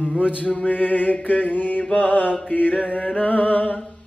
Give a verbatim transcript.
मुझ में कहीं बाकी रहना